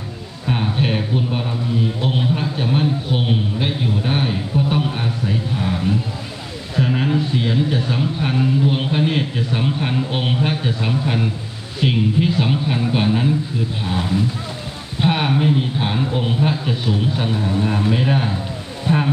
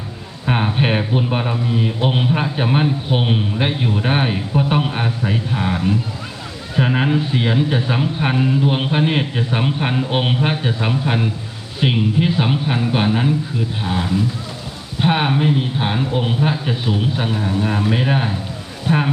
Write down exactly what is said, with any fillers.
แผ่บุญบารมีองค์พระจะมั่นคงและอยู่ได้ก็ต้องอาศัยฐานฉะนั้นเศียรจะสำคัญดวงพระเนตรจะสำคัญองค์พระจะสำคัญสิ่งที่สำคัญกว่านั้นคือฐานถ้าไม่มีฐานองค์พระจะสูงสง่างามไม่ได้ถ้า